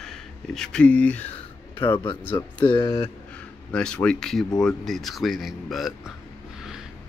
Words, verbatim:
H P, power buttons up there. Nice white keyboard, needs cleaning, but